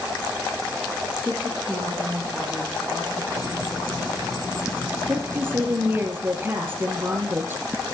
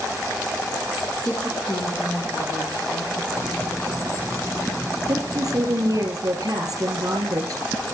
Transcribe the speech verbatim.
Fifty-two hours after Fifty-seven years were passed in bondage.